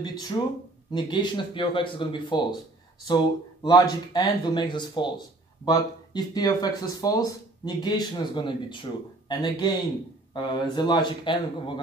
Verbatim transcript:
be true, negation of P of x is going to be false. So logic AND will make this false. But if P of x is false, negation is going to be true. And again, uh, the logic AND will